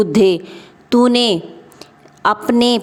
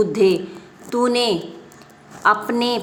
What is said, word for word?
बुद्धे, तूने अपने